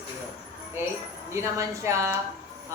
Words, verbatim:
Okay? Hindi naman siya